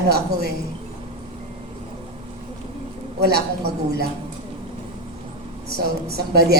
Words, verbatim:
Ano ako eh, wala akong magulang. So, somebody